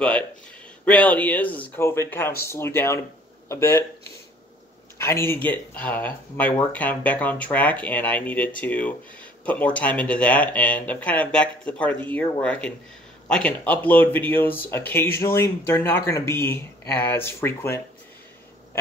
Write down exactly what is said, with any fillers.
But the reality is, is COVID kind of slowed down a bit. I needed to get uh, my work kind of back on track, and I needed to put more time into that. And I'm kind of back to the part of the year where I can I can upload videos occasionally. They're not going to be as frequent